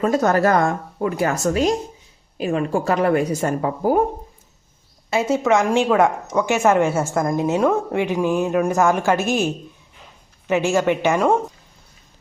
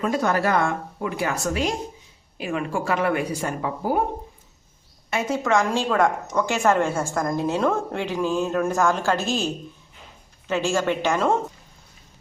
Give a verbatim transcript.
పెట్టుకుంటే త్వరగా ఉడికేస్తుంది. ఇదిగోండి కుక్కర్లో వేసేసాను పప్పు. అయితే ఇప్పుడు అన్నీ కూడా ఒకేసారి వేసేస్తానండి. నేను వీటిని రెండు సార్లు కడిగి రెడీగా పెట్టాను.